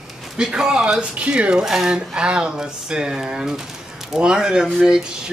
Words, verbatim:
Because Q and Allison wanted to make sure